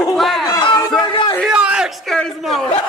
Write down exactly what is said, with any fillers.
Oh my God, hier extra, man.